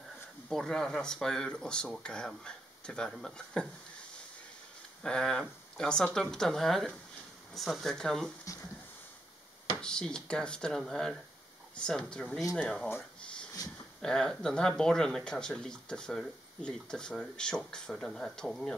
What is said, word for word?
borra, raspa ur och så åka hem till värmen. Jag har satt upp den här så att jag kan kika efter den här centrumlinjen jag har. Den här borren är kanske lite för, lite för tjock för den här tången.